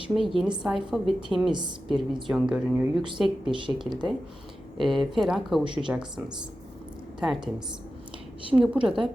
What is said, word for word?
Yeni sayfa ve temiz bir vizyon görünüyor. Yüksek bir şekilde e, ferah kavuşacaksınız. Tertemiz. Şimdi burada